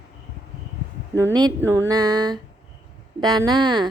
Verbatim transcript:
หนูนิดหนูนาดาน่า